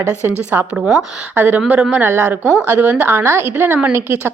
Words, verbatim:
அடை செஞ்சு சாப்பிடுவோம். அது ரொம்ப ரொம்ப நல்லாயிருக்கும். அது வந்து ஆனால் இதில் நம்ம இன்றைக்கி